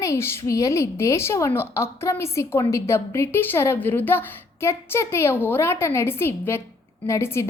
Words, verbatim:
ಇಸ್ವಿಯಲ್ಲಿ ದೇಶವನ್ನು ಆಕ್ರಮಿಸಿಕೊಂಡಿದ್ದ ಬ್ರಿಟಿಷರ ವಿರುದ್ಧ ಕೆಚ್ಚೆದೆಯ ಹೋರಾಟ ನಡೆಸಿ ವ್ಯಕ್ತ ನಡೆಸಿದ